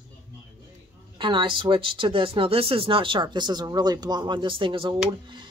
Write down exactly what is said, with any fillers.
and I switched to this. Now this is not sharp. This is a really blunt one. This thing is old.